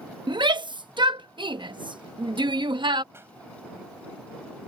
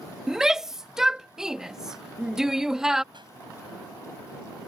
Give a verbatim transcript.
Mister Penis, do you have...